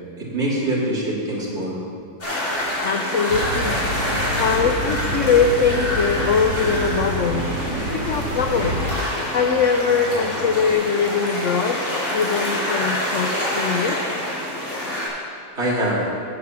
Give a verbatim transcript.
It makes me appreciate things more. Absolutely. I consider things like going in a bubble. Speaking of bubbles, have you ever considered living abroad, even if it's only a year? I have.